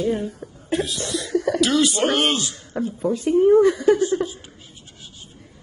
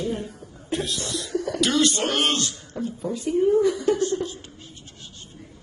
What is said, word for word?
Yeah. Deuces! Deuces! I'm forcing you? Deuces, deuces, deuces.